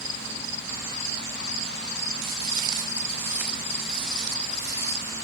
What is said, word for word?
(no speech)